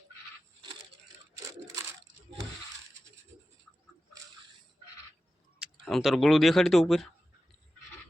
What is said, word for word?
આમ તારું ગળું દેખાડી તો ઉપર